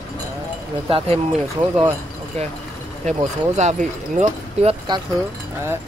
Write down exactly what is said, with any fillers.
Đấy, ra thêm một số rồi, ok. Thêm một số gia vị, nước, tuyết các thứ. Đấy.